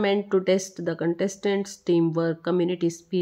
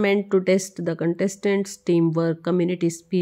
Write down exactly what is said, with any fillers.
meant to test the contestants' teamwork, community spirit,